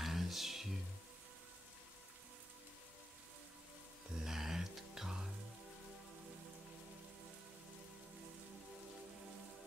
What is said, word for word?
as you let go